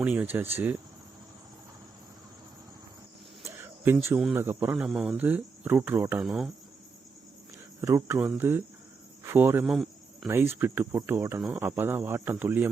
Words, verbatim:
ஊனி வச்சாச்சு. பிஞ்சு ஊனினதுக்கப்புறம் நம்ம வந்து ரூட்ரு ஓட்டணும். ரூட்ரு வந்து ஃபோர் எம்எம் நைஸ் பிட்டு போட்டு ஓட்டணும். அப்போ தான் வாட்டம் துல்லியம்